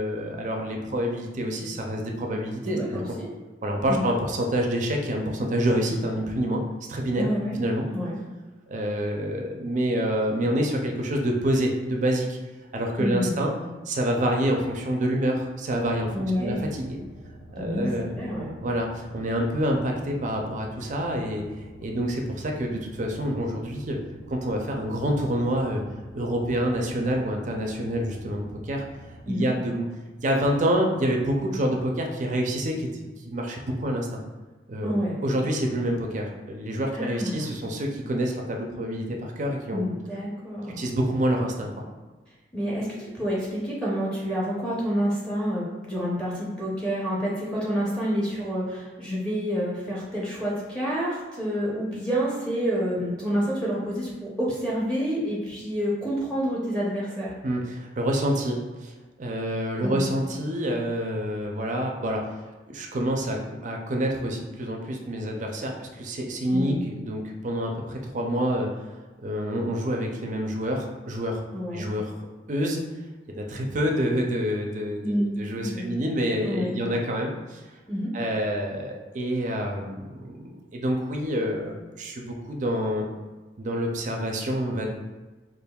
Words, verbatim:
Heu, alors les probabilités aussi, ça reste des probabilités. Ouais, Quand on aussi. voilà, on parle Mmh. pas un pourcentage d'échec et un pourcentage de réussite, hein, ni plus ni moins. C'est très binaire, Ouais, ouais. finalement. Ouais. Heu, mais heu, mais on est sur quelque chose de posé, de basique. Alors que Mmh mh. l'instinct, ça va varier en fonction de l'humeur, ça va varier en fonction de la Ouais. fatigue. Oui, c'est Heu, clair, ouais. voilà, on est un peu impacté par rapport à tout ça et et donc c'est pour ça que de toute façon, aujourd'hui, heu, quand on va faire un grand tournoi, heu, européen, national ou international justement de poker, il Mmh y a mh. de il y a vingt ans, il y avait beaucoup de joueurs de poker qui réussissaient, qui étaient qui marchaient beaucoup à l'instinct. Heu, Ouais. aujourd'hui, c'est plus le même poker. Les joueurs qui réussissent, ce sont ceux qui connaissent leur tableau de probabilité par cœur et qui ont Mmh, qui d'accord. utilisent beaucoup moins leur instinct, quoi. Mais est-ce que tu pourrais expliquer comment tu recours à ton instinct, heu, durant une partie de poker? En fait, c'est quoi ton instinct? Il est sur, heu: «Je vais, heu, faire tel choix de carte», heu, ou bien c'est, hem, ton instinct, tu vas le reposer sur pour observer et puis, heu, comprendre tes adversaires? Mmh, le ressenti. Heu, le Mmh mh. ressenti, heu, voilà voilà. Je commence à à connaître aussi de plus en plus mes adversaires parce que c'est c'est une Mmh. ligue, donc pendant à peu près trois mois, heu heu, on on joue avec les mêmes joueurs, joueurs et Ouais. joueureuses. Il y en a très peu de de de de Mmh. de joueuses féminines, mais il Ouais. y en a quand même. Mmh mh. Heu et hem et donc oui, heu, je suis beaucoup dans dans l'observation, on va